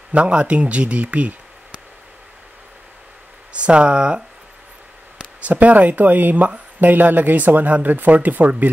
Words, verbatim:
ng ating G D P. Sa sa pera, ito ay ma, nailalagay sa one hundred forty-four billion